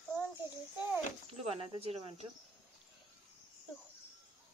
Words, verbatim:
लु भन त जिरो भन्छु